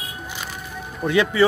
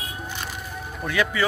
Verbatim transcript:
और ये प्योर